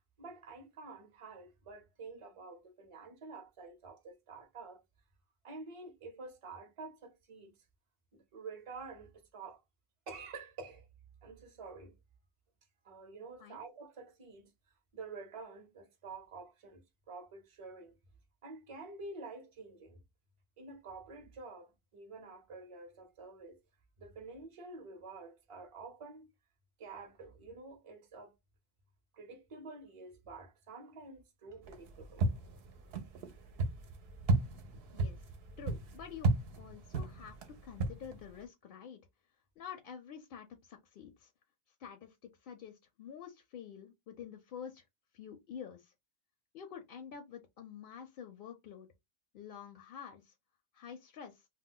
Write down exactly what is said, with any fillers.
But I can't help but think about the financial upsides of the startups. I mean, if a startup succeeds, return stop. I'm so sorry. Uh, you know, Fine. startup succeeds, the returns, the stock options, profit sharing, and can be life changing. In a corporate job, even after years of service, the financial rewards are often capped. You know, it's a predictable, yes, but sometimes too predictable. Yes, true. But you also have to consider the risk, right? Not every startup succeeds. Statistics suggest most fail within the first few years. You could end up with a massive workload, long hours, high stress,